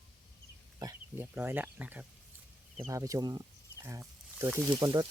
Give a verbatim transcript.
ไปเรียบร้อยแล้วนะครับจะพาไปชมตัวที่อยู่บนรถ